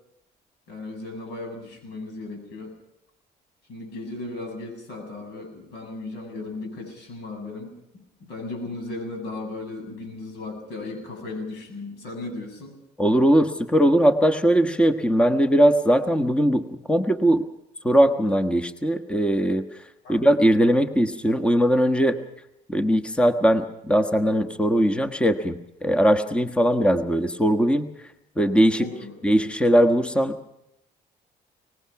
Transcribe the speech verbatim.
Yani üzerine bayağı bir düşünmemiz gerekiyor. Şimdi gece de biraz geç saat abi. Ben uyuyacağım. Yarın birkaç işim var benim. Bence bunun üzerine daha böyle gündüz vakti ayık kafayla düşüneyim. Sen ne diyorsun? Olur olur, süper olur. Hatta şöyle bir şey yapayım. Ben de biraz zaten bugün bu komple bu soru aklımdan geçti. Ee, biraz irdelemek de istiyorum. Uyumadan önce böyle bir iki saat ben daha senden sonra uyuyacağım. Şey yapayım. e, araştırayım falan biraz böyle sorgulayayım. Böyle Olur. değişik değişik şeyler bulursam